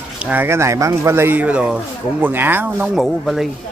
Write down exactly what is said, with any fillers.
À, cái này bán vali đồ cũng quần áo, nón mũ vali.